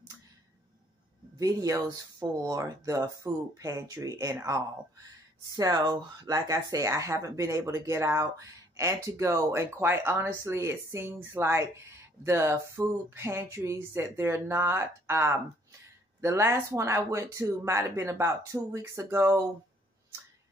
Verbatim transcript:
videos for the food pantry and all. So, like I say, I haven't been able to get out and to go. And quite honestly, it seems like the food pantries that they're not, um, the last one I went to might have been about two weeks ago.